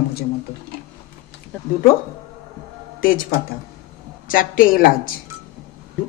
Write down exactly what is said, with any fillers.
চামচের মতো, দুটো তেজপাতা, চারটে এলাচ,